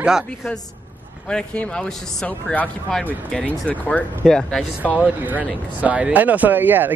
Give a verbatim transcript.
Got because when I came, I was just so preoccupied with getting to the court. Yeah. That I just followed you running, so I didn't. I know. So yeah.